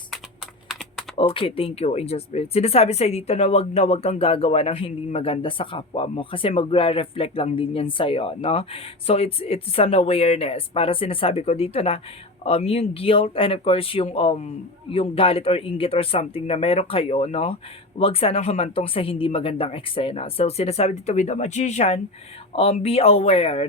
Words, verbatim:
Okay, thank you, Angel Spirit. Sinasabi sa'yo dito na wag na wag kang gagawa ng hindi maganda sa kapwa mo kasi magre-reflect lang din yan sa'yo, no? So, it's it's an awareness. Para sinasabi ko dito na um, yung guilt and of course yung um yung galit or inggit or something na meron kayo, no? Wag sanang humantong sa hindi magandang eksena. So, sinasabi dito with the Magician, um, be aware